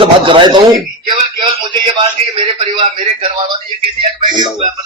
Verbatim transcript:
बात कर रहा था हूँ। केवल केवल मुझे ये बात है कि मेरे परिवार मेरे घर वालों ने ये कैसे